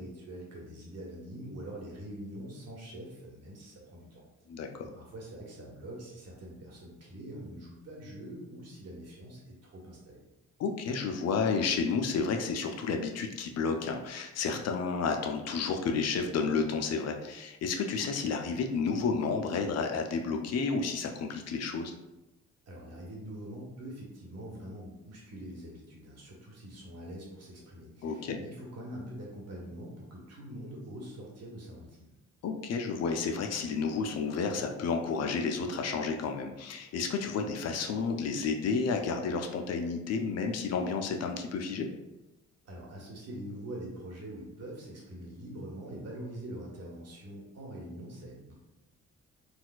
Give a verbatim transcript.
rituels comme des idées anonymes ou alors les réunions sans chef, même si ça prend du temps. D'accord. Parfois, c'est vrai que ça bloque si certaines personnes clés hein, ne jouent pas le jeu ou si la méfiance est trop installée. Ok, je vois. Et chez nous, c'est vrai que c'est surtout l'habitude qui bloque, hein. Certains attendent toujours que les chefs donnent le ton, c'est vrai. Est-ce que tu sais si l'arrivée de nouveaux membres aide à, à débloquer ou si ça complique les choses? Alors, l'arrivée de nouveaux membres peut effectivement vraiment bousculer les habitudes, hein, surtout s'ils sont à l'aise pour s'exprimer. Ok, Mais il faut quand même un peu d'accompagnement pour que tout le monde ose sortir de sa routine. ok, je vois. Et c'est vrai que si les nouveaux sont ouverts, ça peut encourager les autres à changer quand même. Est-ce que tu vois des façons de les aider à garder leur spontanéité, même si l'ambiance est un petit peu figée? Alors, associer les nouveaux à des projets où ils peuvent s'exprimer librement et valoriser leur intervention en réunion, ça aide beaucoup.